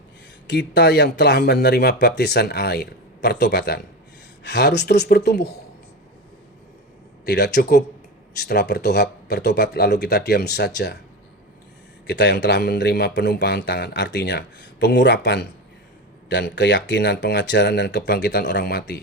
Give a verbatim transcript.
Kita yang telah menerima baptisan air, pertobatan, harus terus bertumbuh. Tidak cukup setelah bertobat, bertobat lalu kita diam saja. Kita yang telah menerima penumpangan tangan, artinya pengurapan dan keyakinan, pengajaran dan kebangkitan orang mati,